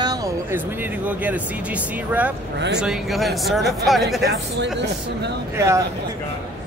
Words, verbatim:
Is we need to go get a C G C rep, right? So you can go ahead and certify this. Encapsulate this somehow. Yeah.